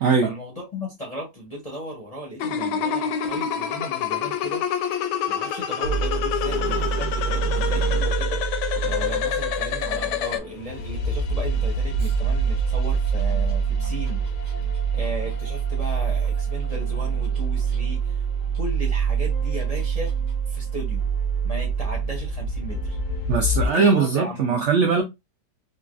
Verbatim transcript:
أيوه. فالموضوع ده أنا استغربته، فضلت أدوّر وراه لقيت إن الموضوع ده عبقري وهُم من زمان كده، ما أعرفش التطوّر ده جه إزاي أو ما فهمتش أصلًا إزاي هُم كده. ولمّا مثلًا اتكلمنا على أفاتار اللي هي ال اكتشفت بقى إن تايتانيك م كمان متصوّر في في بيسين، آآ اكتشفت بقى expendables one وtwo وthree، كل الحاجات دي يا باشا في استوديو ما يتعدّاش الخمسين متر. بس أيوه إيديّا بالضبط، ما هو وجعت. خلّي بالك